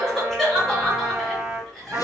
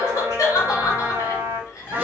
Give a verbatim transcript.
(no speech)